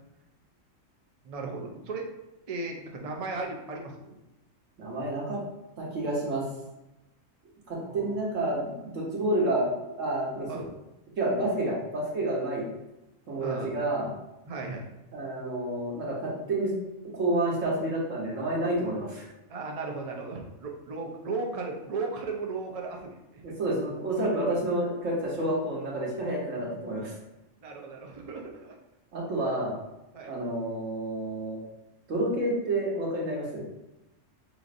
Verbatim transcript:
なるほど。それって、なんか名前あり、あります？名前なかった気がします。勝手になんか、ドッジボールが、あ、違う、バスケが、バスケがうまい友達が、はいはい。あの、なんか勝手に考案した遊びだったんで、名前ないと思います。ああ、なるほど、なるほど。ロ、ロー、ローカル、ローカルもローカル遊びですね。そうです。おそらく私の通ってた小学校の中でしか流行ってなかったと思います。なるほど、なるほど。あとは、はい。あのー泥系ってお分かりになります？